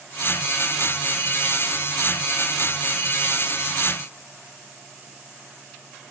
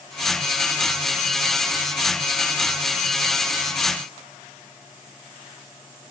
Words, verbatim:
(no speech)